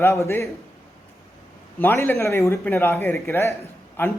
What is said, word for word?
அதாவது மாநிலங்களவை உறுப்பினராக இருக்கிற அன்பு